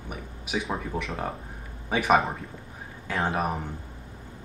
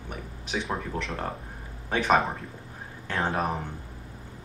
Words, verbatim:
like six more people showed up, like five more people, and um,